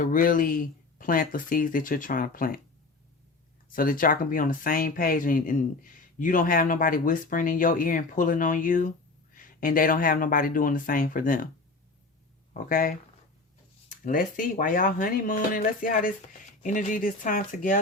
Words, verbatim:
to really plant the seeds that you're trying to plant. So that y'all can be on the same page and, and you don't have nobody whispering in your ear and pulling on you. And they don't have nobody doing the same for them. Okay? Let's see why y'all honeymooning. Let's see how this energy, this time together.